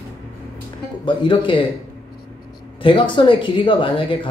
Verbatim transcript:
막 이렇게 대각선의 길이가 만약에